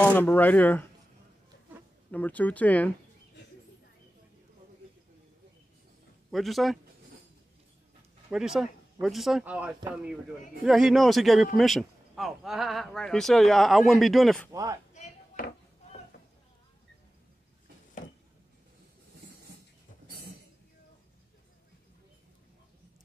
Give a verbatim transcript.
Call number right here, number two ten. What'd you say? What'd you say? What'd you say? Oh, I was telling you you were doing it. Yeah, he knows. He gave me permission. Oh, right on. He said I, I wouldn't be doing it. What?